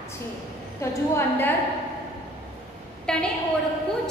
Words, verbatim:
છે. તો જુઓ અંદર તને ઓળખું